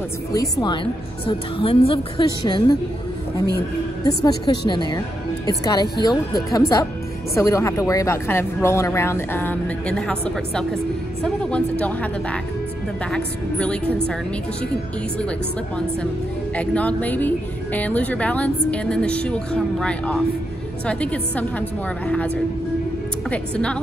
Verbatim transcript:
It's fleece lined, so tons of cushion. I mean, this much cushion in there. It's got a heel that comes up, so we don't have to worry about kind of rolling around um, in the house slipper itself, because some of the ones that don't have the back, the backs really concern me, because you can easily like slip on some eggnog maybe and lose your balance, and then the shoe will come right off. So I think it's sometimes more of a hazard. Okay, so not